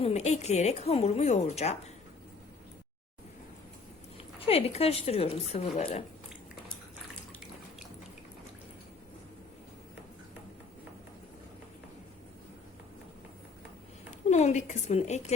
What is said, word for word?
Unumu ekleyerek hamurumu yoğuracağım. Şöyle bir karıştırıyorum sıvıları. Unumun bir kısmını ekle.